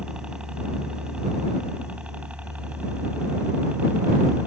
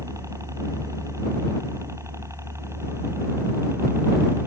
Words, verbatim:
(no speech)